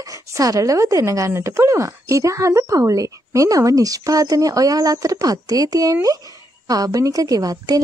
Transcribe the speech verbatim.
සරලව දැනගන්නට පුළුවන්. ඉරහඳ පවුලේ මේ නව නිෂ්පාදනය ඔයාලා අතර පත්වී තියෙන්නේ කාබනික ගෙවත්